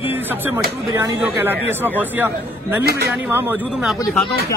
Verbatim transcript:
की सबसे मशहूर बिरयानी जो कहलाती है इस वक्त गौसिया नली बिरयानी, वहाँ मौजूद हूँ। मैं आपको दिखाता हूँ।